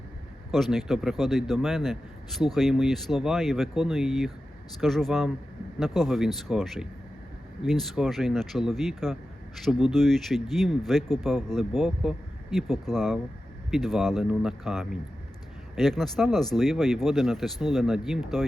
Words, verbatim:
Кожний, хто приходить до мене, слухає мої слова і виконує їх, скажу вам, на кого він схожий. Він схожий на чоловіка, що, будуючи дім, викопав глибоко і поклав підвалину на камінь. А як настала злива і води натиснули на дім той,